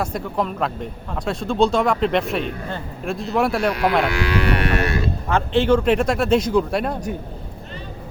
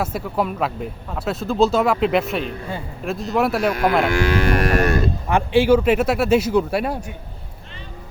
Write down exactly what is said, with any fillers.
কাছ থেকে কম রাখবে। আপনি শুধু বলতে হবে আপনি ব্যবসায়ী, হ্যাঁ এটা যদি বলেন তাহলে কমায় রাখবে। আর এই গরুটা এটা তো একটা দেশি গরু তাই না? জি।